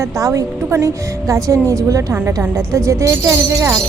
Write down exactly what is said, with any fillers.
তাও একটুখানি গাছের নিচগুলো ঠান্ডা ঠান্ডা। তো যেতে যেতে এক জায়গায়